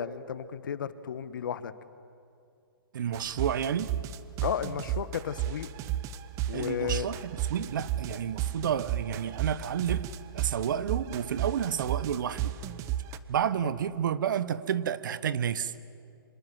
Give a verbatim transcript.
يعني انت ممكن تقدر تقوم بيه لوحدك. المشروع يعني اه المشروع كتسويق و... المشروع كتسويق لا يعني المفروض يعني انا اتعلم اسوق له، وفي الاول هسوق له لوحده. بعد ما بيكبر بقى انت بتبدأ تحتاج ناس.